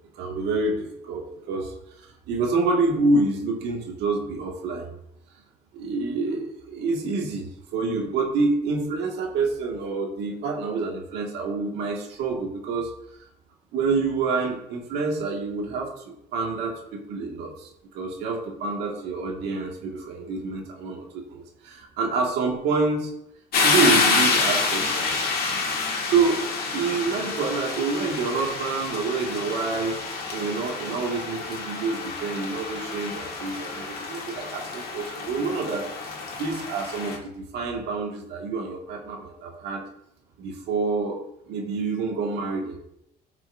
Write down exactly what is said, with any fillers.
It can be very difficult because if you're somebody who is looking to just be offline, i- it's easy for you. But the influencer person or the partner who's an influencer who might struggle because when you are an influencer, you would have to pander to people a lot because you have to pander to your audience, maybe for engagement and one or two things. And at some point, people will lose access. So you like to ask, so where's your husband or where's your wife? You know, and all these little videos with them, you know, showing that this and everything. You'll be like asking questions. You know that these are some of the defined boundaries that you and your partner might have had before maybe you even got married.